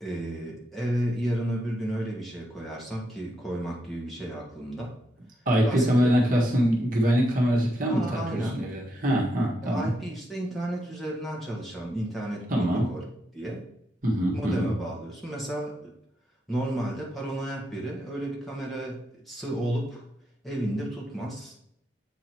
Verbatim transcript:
Eee, eve yarın öbür gün öyle bir şey koyarsam ki koymak gibi bir şey aklımda. I P kameradan Bahsettiğim kastın güvenlik kamerası falan mı Aa, takıyorsun aynen. eve? Ha ha, O tamam. I P işte internet üzerinden çalışan internet Tamam. protokol diye Hı hı hı. Hı. modeme bağlıyorsun. Mesela normalde paranoyak biri öyle bir kamerası olup evinde tutmaz.